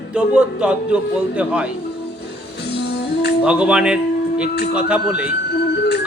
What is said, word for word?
তবুও তদ্রূপ বলতে হয়। ভগবানের একটি কথা বলেই